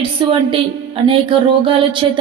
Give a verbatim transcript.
AIDS వంటి అనేక రోగాల చేత